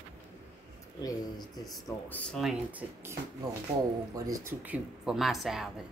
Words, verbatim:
is this little slanted, cute little bowl, but it's too cute for my salad.